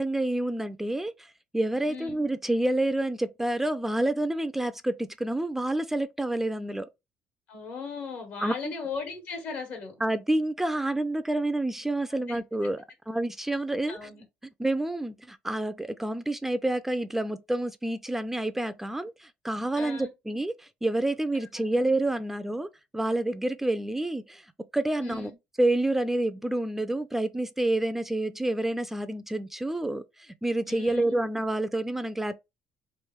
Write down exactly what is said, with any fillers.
నిజంగా ఏముందంటే, ఎవరైతే హ్మ్. మీరు చెయ్యలేరు అని చెప్పారో వాళ్ళతోనే మేము క్లాప్స్ కొట్టించుకున్నాము. వాళ్ళు సెలెక్ట్ అవ్వలేదు అందులో. ఓహ్! వాళ్ళని అది ఓడించేసారసలు. అది ఇంకా ఆనందకరమైన విషయం అసలు మాకు. ఆ విషయంలో అవును. మేము ఆహ్, క కాంపిటీషన్ అయిపోయాక ఇట్లా మొత్తం స్పీచ్‌లన్నీ అయిపోయాక కావాలని ఆ! చెప్పి ఎవరైతే మీరు ఆ! చెయ్యలేరు అన్నారో వాళ్ళ దగ్గరికి వెళ్లి ఒక్కటే అన్నాము. హ్మ్. ఫెయిల్యూర్ అనేది ఎప్పుడు ఉండదు. ప్రయత్నిస్తే ఏదైనా చేయొచ్చు. ఎవరైనా సాధించొచ్చు. మీరు హ్మ్. చెయ్యలేరు అన్న వాళ్ళతోని మనం క్లాప్